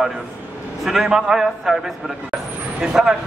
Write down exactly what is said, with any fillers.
arıyoruz. Süleyman Ayaz serbest bırakılır. İnsan hakları